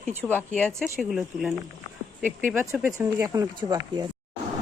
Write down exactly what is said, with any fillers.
কিছু বাকি আছে, সেগুলো তুলে নেব। দেখতেই পাচ্ছ পেছন দিকে এখনো কিছু বাকি আছে।